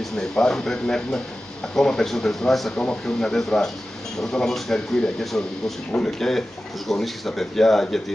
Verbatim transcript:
να υπάρχει, πρέπει να έχουμε ακόμα περισσότερες δράσεις, ακόμα πιο δυνατές δράσεις. Εγώ θέλω να δώσω συγχαρητήρια και στο Δημοτικό Συμβούλιο και στους γονείς και στα παιδιά για την